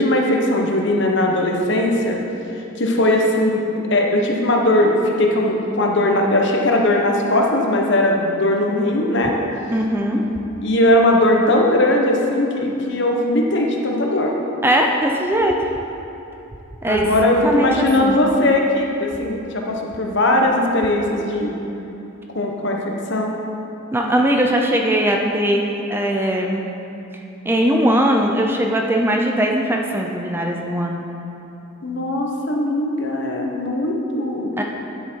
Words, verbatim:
uma infecção de urina na adolescência, que foi assim, é, eu tive uma dor, fiquei com, com a dor, na, eu achei que era dor nas costas, mas era dor no rim, né? Uhum. E era uma dor tão grande assim que, que eu vomitei de tanta dor. É? Desse jeito. É isso. Agora eu fico imaginando assim. Você que assim, já passou por várias experiências de, com, com a infecção. Não, amiga, eu já cheguei a ter, é, em um ano, eu chego a ter mais de dez infecções urinárias no ano. Nossa, amiga, é muito... É,